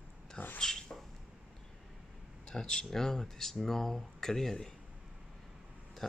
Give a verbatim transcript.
touch, touch. Oh, this more clearly.